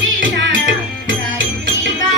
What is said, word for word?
(no speech)